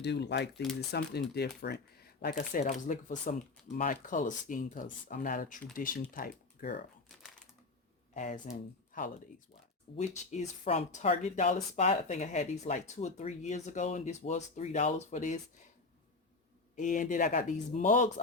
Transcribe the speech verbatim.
do like these. It's something different. Like I said, I was looking for some my color scheme because I'm not a tradition type girl, as in holidays wise. Which is from Target Dollar Spot. I think I had these like two or three years ago, and this was three dollars for this. And then I got these mugs